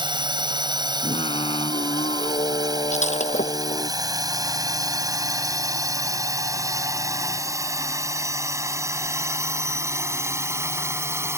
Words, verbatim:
(no speech)